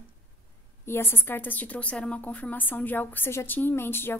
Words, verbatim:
E essas cartas te trouxeram uma confirmação de algo que você já tinha em mente, de